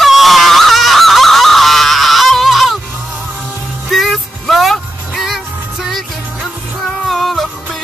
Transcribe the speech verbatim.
This love is taking control of me.